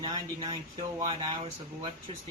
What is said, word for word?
ninety-nine kilowatt hours of electricity